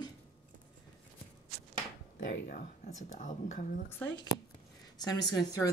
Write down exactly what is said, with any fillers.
There you go. That's what the album cover looks like. So I'm just going to throw